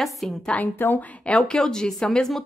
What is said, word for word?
assim, tá? Então, é o que eu disse, ao mesmo